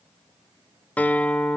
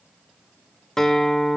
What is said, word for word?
(no speech)